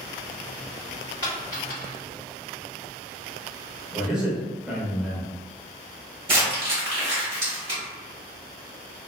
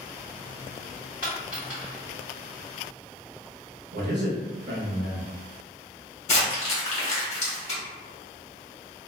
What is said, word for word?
What is it? Um, uh,